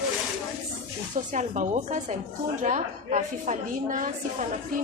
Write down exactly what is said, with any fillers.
Ny sosialim-bahoaka izay mitondra fifaliana sy fanampina